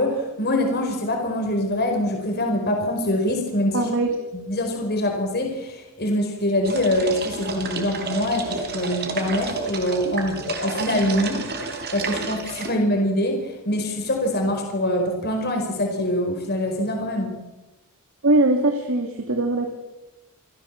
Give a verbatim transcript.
Moi, honnêtement, je ne sais pas comment je le vivrais, donc je préfère ne pas prendre ce risque, même si j'ai bien sûr déjà pensé. Et je me suis déjà dit, euh, est-ce que c'est bien pour moi, est-ce que je pourrais me permettre et, en, en final, oui, parce que je pense que c'est pas une bonne idée. Mais je suis sûre que ça marche pour, pour plein de gens et c'est ça qui, au final, est assez bien quand même. Oui, non, mais ça, je suis, je suis totalement d'accord.